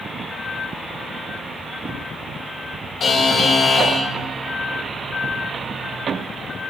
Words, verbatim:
(no speech)